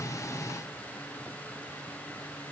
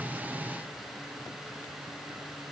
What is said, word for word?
(no speech)